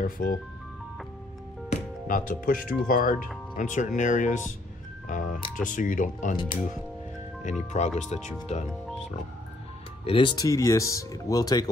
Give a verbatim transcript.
Careful not to push too hard on certain areas, uh, just so you don't undo any progress that you've done. So it is tedious. It will take a